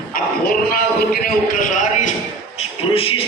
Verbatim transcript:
ఆ పూర్ణాహుతిని ఒక్కసారి స్పృశి